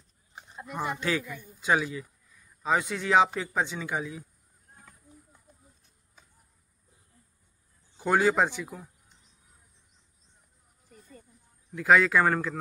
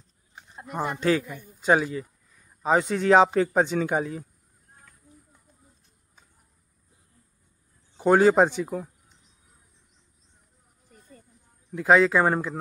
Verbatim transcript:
हाँ ठीक है, चलिए आयुषी जी आप एक पर्ची निकालिए, खोलिए पर्ची को, दिखाइए कैमरे में कितना